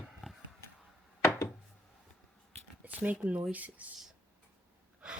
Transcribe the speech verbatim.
It's making noises.